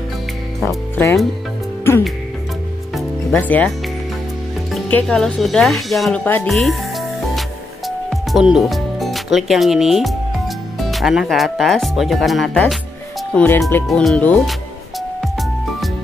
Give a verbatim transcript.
top frame. Bebas ya. Oke, kalau sudah jangan lupa diunduh. Klik yang ini, panah ke atas, pojok kanan atas, kemudian klik unduh.